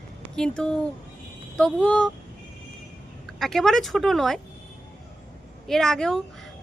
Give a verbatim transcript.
কিন্তু তবুও একেবারে ছোট নয়। এর আগেও